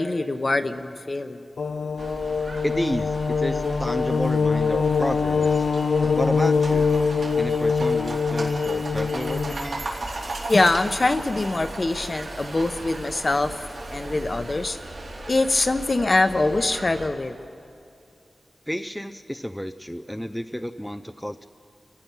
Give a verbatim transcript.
Really rewarding when failing. It is. It's a tangible reminder of progress. What about you? Any personal routines or pressure? Yeah, I'm trying to be more patient, uh, both with myself and with others. It's something I've always struggled with. Patience is a virtue and a difficult one to cultivate.